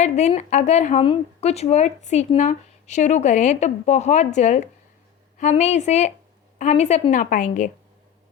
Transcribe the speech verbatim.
हर दिन अगर हम कुछ वर्ड सीखना शुरू करें तो बहुत जल्द हमें इसे हम इसे अपना पाएंगे।